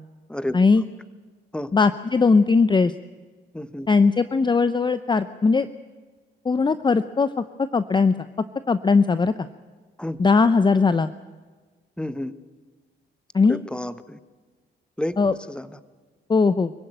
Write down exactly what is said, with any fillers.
अरे आणि बापरे! हं. बाकीचे दोन तीन ड्रेस, हं, हं. त्यांचे पण जवळ-जवळ चार म्हणजे पूर्ण खर्च फक्त कपड्यांचा, फक्त कपड्यांचा बरं का, हं. दहा हजार झाला. हं, हं. अरे आणि बापरे! लई अ, खर्च झाला. हो, हो.